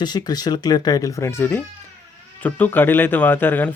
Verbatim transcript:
వచ్చేసి crystal clear title friends. ఇది చుట్టూ కడీలు అయితే వాతారు కానీ